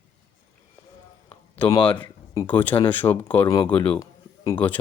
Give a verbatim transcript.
তোমার গোছানো সব কর্মগুলো গোছানো